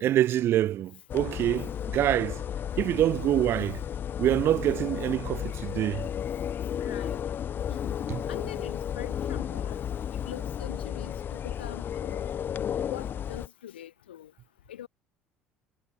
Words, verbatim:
energy level. Okay, guys, if you don't go wide, we are not getting any coffee today. Right. And then it's spread from uh, between centuries to become what it does today. So it